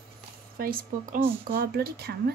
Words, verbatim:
Facebook. Oh god, bloody camera.